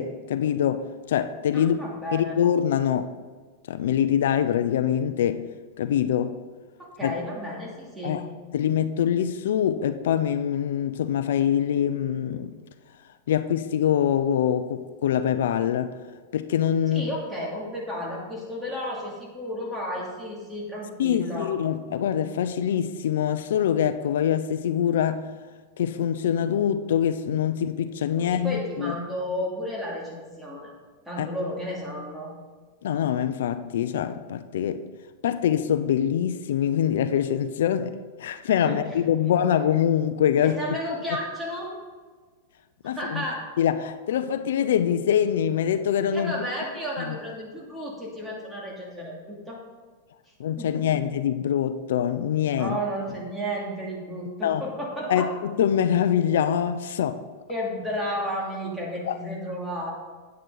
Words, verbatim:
capito? Cioè, te li, Ah, va mi bene. ritornano, cioè, me li ridai praticamente, capito? Ok, Cioè, va bene, sì, sì. eh, te li metto lì su e poi mi- mm, insomma fai li, mm, li acquisti co- co- con la PayPal perché Sì, non. ok, con PayPal, acquisto veloce, sicuro, vai, sì, sì, Sì, tranquilla. sì, eh, guarda, è facilissimo, è solo che ecco, voglio essere sicura che funziona tutto, che s- non si impiccia Così poi ti niente. mando pure la recensione, Eh, tanto loro che ne sanno. no, no, ma infatti, cioè, a parte che, a parte che sono bellissimi, quindi la recensione me la merito buona comunque, E se a me capito? non piacciono? Ma smettila, te l'ho fatti vedere i disegni, mi hai detto che E erano vabbè, io ora mi bellissimi. prendo i più brutti e ti metto una recensione brutta. Non c'è niente di brutto, niente. No, non c'è niente di brutto. No, è tutto meraviglioso. Che brava amica che ti sei trovata.